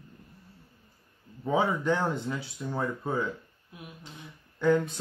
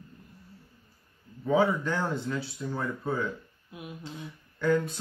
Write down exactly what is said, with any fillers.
watered down is an interesting way to put it. Mm-hmm. And so